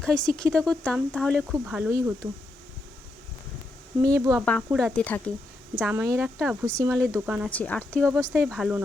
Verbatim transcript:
শিক্ষায় শিক্ষিত করতাম তাহলে খুব ভালোই হতো। মেয়ে বাঁকুড়াতে থাকে, জামাইয়ের একটা ভুসিমালের দোকান আছে, আর্থিক অবস্থায় ভালো নয়।